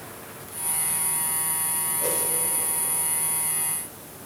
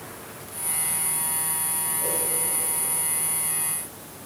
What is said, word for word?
(no speech)